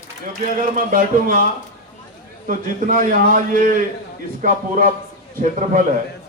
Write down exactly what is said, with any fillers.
क्योंकि अगर मैं बैठूंगा तो जितना यहाँ ये इसका पूरा क्षेत्रफल है